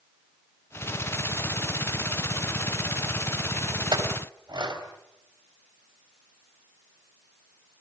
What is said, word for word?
(no speech)